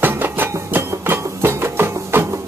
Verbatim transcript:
(no speech)